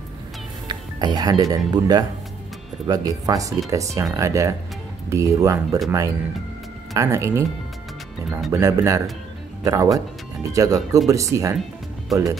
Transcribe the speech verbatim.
ayahanda dan bunda, berbagai fasilitas yang ada di ruang bermain anak ini memang benar-benar terawat dan dijaga kebersihan oleh